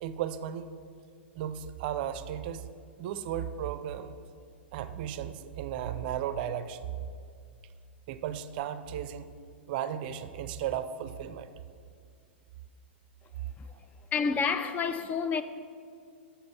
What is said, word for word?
equals money, looks, or uh, status, those words program ambitions in a narrow direction. People start chasing validation instead of fulfillment. And that's why so many